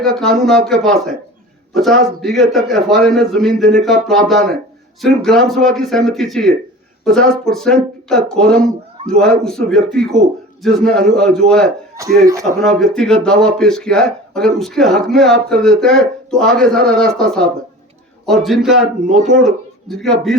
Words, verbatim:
का कानून आपके पास है, पचास बीघे तक एफ आर ए में जमीन देने का प्रावधान है, सिर्फ ग्राम सभा की सहमति चाहिए। पचास परसेंट का कोरम जो है उस व्यक्ति को जिसने जो है ये अपना व्यक्तिगत दावा पेश किया है, अगर उसके हक में आप कर देते हैं तो आगे सारा रास्ता साफ है। और जिनका नोतोड़ जिनका बीस